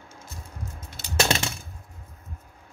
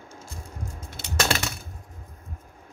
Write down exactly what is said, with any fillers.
(no speech)